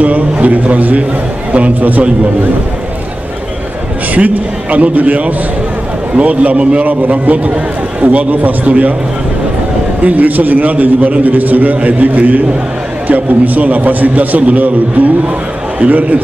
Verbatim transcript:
de l'étranger dans l'administration ivoirienne. Suite à nos doléances, lors de la mémorable rencontre au Waldorf Astoria, une direction générale des Ivoiriens de l'extérieur a été créée qui a pour mission la facilitation de leur retour et leur